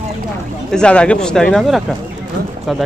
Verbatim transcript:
Zadagi pishdagini aka.